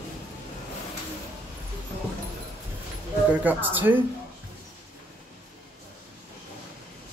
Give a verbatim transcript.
We'll go guts two.